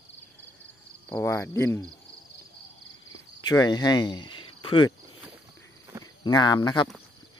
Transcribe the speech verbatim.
เพราะว่าดินช่วยให้พืชงามนะครับ